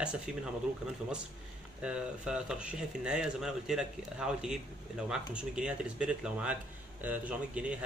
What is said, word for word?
للاسف في منها مضروب كمان في مصر. فترشيحي في النهايه زي ما انا قلت لك، حاول تجيب لو معاك خمسمية جنيه هات السبيريت، لو معاك تسعمية جنيه